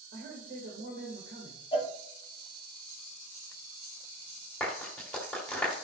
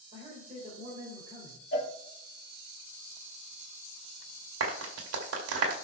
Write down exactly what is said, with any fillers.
I heard it say that more men were coming.